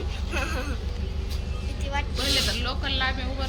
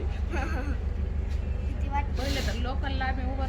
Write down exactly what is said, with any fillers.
भीती वाटते. पहिले तर लोकलला आम्ही उभं